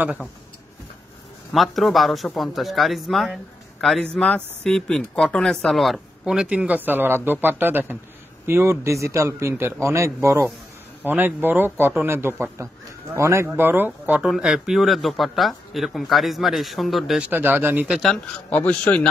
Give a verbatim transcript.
দেখো মাত্র বারোশো পঞ্চাশ। কারিজমা কারিজমা সি পিন কটনের সালোয়ার, পৌনে তিন গজ সালোয়ার। আর দোপাট্টা দেখেন পিওর ডিজিটাল প্রিন্টের, অনেক বড় অনেক বড় কটনের দোপাট্টা, অনেক বড় কটন পিওরের দোপাট্টা। এরকম কারিজমার এই সুন্দর ড্রেসটা যারা যা নিতে চান অবশ্যই